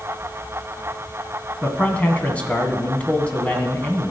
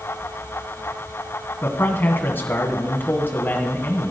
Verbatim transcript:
The front entrance guard had been told to let in anyone.